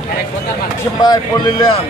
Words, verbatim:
Jemai Polilean.